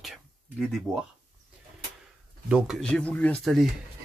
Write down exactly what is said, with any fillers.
les déboires. Donc j'ai voulu installer